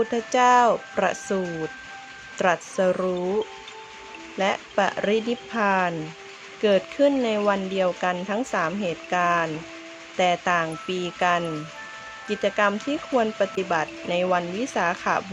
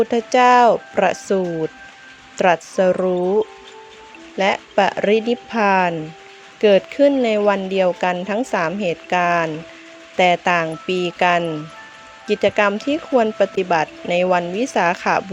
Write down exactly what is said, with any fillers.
พุทธเจ้าประสูติตรัสรู้และปรินิพพานเกิดขึ้นในวันเดียวกันทั้งสามเหตุการณ์แต่ต่างปีกันกิจกรรมที่ควรปฏิบัติในวันวิสาขบู